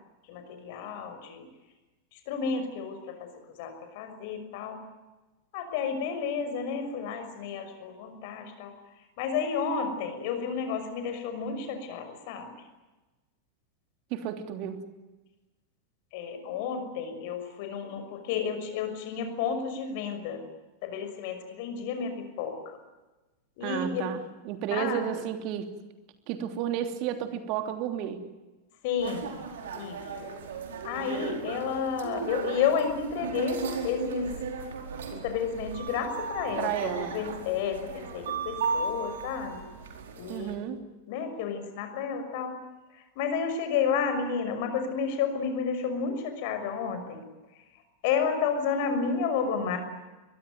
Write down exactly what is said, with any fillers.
de material, de instrumento que eu uso para fazer, usado para fazer e tal. Até aí, beleza, né? Fui lá, ensinei ela de boa vontade e tal. Mas aí ontem eu vi um negócio que me deixou muito chateada, sabe? O que foi que tu viu? É, ontem eu fui num, num- porque eu, ti- eu tinha pontos de venda, estabelecimentos que vendiam minha pipoca. Ah, E, tá. Empresas assim sabe? que, que tu fornecia tua pipoca gourmet. Sim, isso. Aí ela, eu, e eu ainda entreguei esses, esses estabelecimentos de graça para ela, Pra que eu ela. conversei, é, conversei com as pessoas, sabe? E, Uhum. né, que eu ia ensinar para ela e tal. Mas aí eu cheguei lá, menina, uma coisa que mexeu comigo, me deixou muito chateada ontem. Ela tá usando a minha logomarca